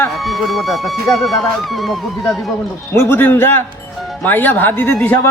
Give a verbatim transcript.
কি করবো তা? ঠিক আছে দাদা, তুই বুদ্ধিটা দিব কিন্তু মুই বুদ্ধি যা মাইয়া ভাত দিতে দিশা